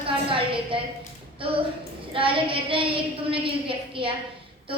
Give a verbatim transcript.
काट लेता है। तो राजा कहते हैं ये तुमने क्यों किया? तो